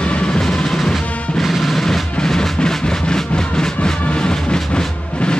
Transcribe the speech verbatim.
(no speech)